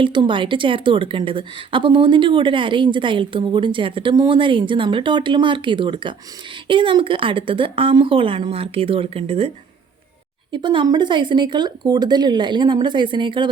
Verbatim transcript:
തയ്യൽത്തുമ്പായിട്ട് ചേർത്ത് കൊടുക്കേണ്ടത്. അപ്പോൾ മൂന്നിൻ്റെ കൂടെ ഒരു അര ഇഞ്ച് തയ്യൽത്തുമ്പ് കൂടി ചേർത്തിട്ട് മൂന്നര ഇഞ്ച് നമ്മൾ ടോട്ടൽ മാർക്ക് ചെയ്ത് കൊടുക്കുക. ഇനി നമുക്ക് അടുത്തത് ആം ഹോളാണ് മാർക്ക് ചെയ്ത് കൊടുക്കേണ്ടത്. ഇപ്പോൾ നമ്മുടെ സൈസിനേക്കാൾ കൂടുതലുള്ള അല്ലെങ്കിൽ നമ്മുടെ സൈസിനേക്കാൾ